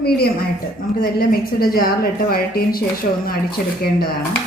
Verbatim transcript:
Medium ആയിട്ട് നമുക്കിതെല്ലാം മിക്സിയുടെ ജാറിലിട്ട് വഴറ്റിയതിന് ശേഷം ഒന്ന് അടിച്ചെടുക്കേണ്ടതാണ്.